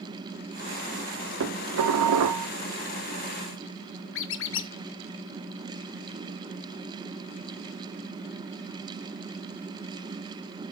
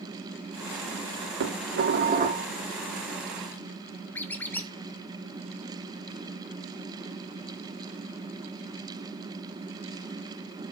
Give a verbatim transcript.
(no speech)